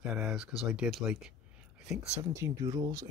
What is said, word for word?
that as, because I did like, I think seventeen doodles